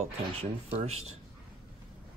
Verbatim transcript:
Tension first.